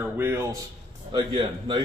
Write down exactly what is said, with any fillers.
Wheels, again, nice.